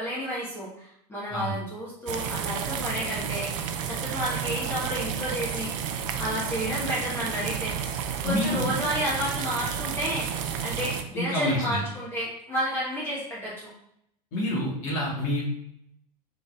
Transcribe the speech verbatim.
లేని వయసు. మనం వాళ్ళని అవును. చూస్తూ ఆ కష్టపడే కంటే చక్కగా వాళ్ళకి ఏం కావాలో ఇంట్లో చేసి అలా చేయడం బెటర్ నన్నడిగితే. కొంచెం నిజమే. రోజువారీ అలవాట్లు మార్చుకుంటే అంటే ఇంకా దినచర్య మంచిది. మార్చుకుంటే వాళ్ళకన్నీ చేసి పెట్టొచ్చు. మీరు ఇలా మీ